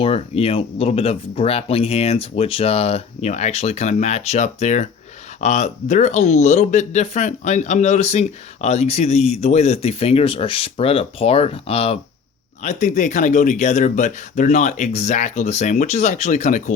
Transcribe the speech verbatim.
Or, you know, a little bit of grappling hands, which, uh, you know, actually kind of match up there. Uh, they're a little bit different, I, I'm noticing. Uh, you can see the, the way that the fingers are spread apart. Uh, I think they kind of go together, but they're not exactly the same, which is actually kind of cool.